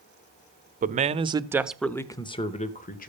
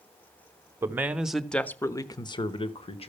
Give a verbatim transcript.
But man is a desperately conservative creature.